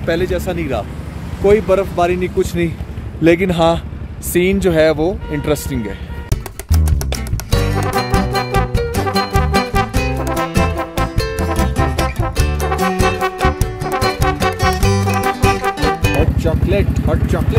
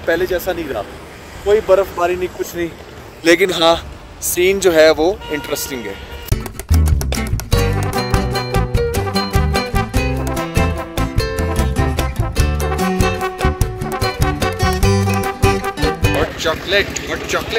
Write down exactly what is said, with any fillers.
पहले जैसा नहीं रहा, कोई बर्फबारी नहीं, कुछ नहीं, लेकिन हाँ सीन जो है वो इंटरेस्टिंग है। Hot chocolate, hot chocolate.